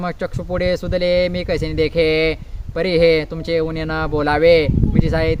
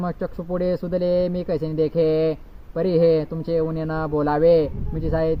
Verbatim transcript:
मग चक्षुपुढे सुदले मी कसे देखे, परी हे तुमचे उन्हेनं बोलावे. मिठी साहित्य